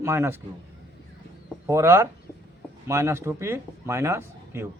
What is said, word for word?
Minus Q, four R minus two P minus Q.